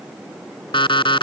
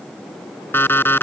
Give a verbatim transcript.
(no speech)